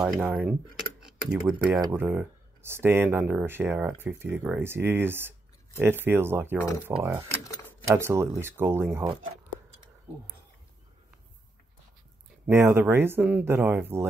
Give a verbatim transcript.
known you would be able to stand under a shower at fifty degrees. It is, it feels like you're on fire. Absolutely scalding hot. Now the reason that I've left